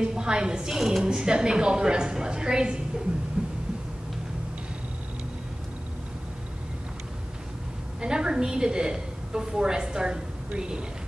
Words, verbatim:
behind the scenes that make all the rest of us crazy. I never needed it before I started reading it.